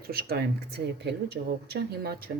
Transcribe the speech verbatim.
Թրուշկայում գցեի փելուջը ողջան հիմա չեմ